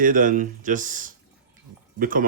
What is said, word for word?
Then just become